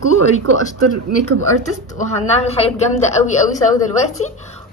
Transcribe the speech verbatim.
ريكو اشطر ميك اب ارتست، وهنعمل حاجات جامده قوي قوي سوا دلوقتي.